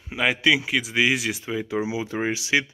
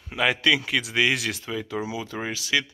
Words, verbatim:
I think it's the easiest way to remove the rear seat.